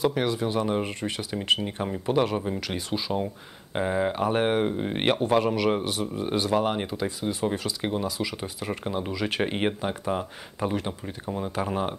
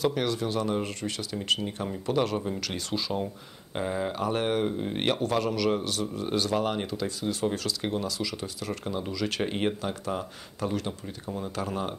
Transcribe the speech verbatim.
Stopnie jest związane rzeczywiście z tymi czynnikami podażowymi, czyli suszą, ale ja uważam, że zwalanie tutaj w cudzysłowie wszystkiego na suszę to jest troszeczkę nadużycie i jednak ta, ta luźna polityka monetarna